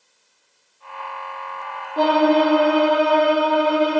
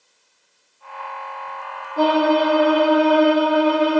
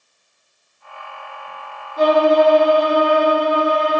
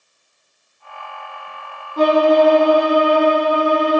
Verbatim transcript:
(no speech)